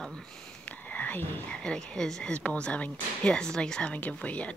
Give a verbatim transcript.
um, he like his his bones having his legs haven't given way yet.